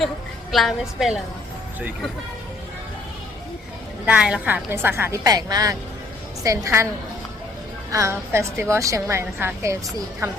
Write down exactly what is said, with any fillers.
กล้าไม่เป็นแล้วได้แล้วค่ะเป็นสาขาที่แปลกมากเซ็นทรัลเฟสติวัลเชียงใหม่นะคะ เค เอฟ ซี ทำ